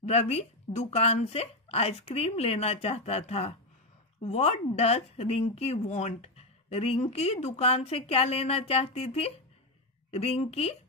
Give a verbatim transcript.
रवि दुकान से आइसक्रीम लेना चाहता था। What does Rinki want? Rinki दुकान से क्या लेना चाहती थी? रिंकी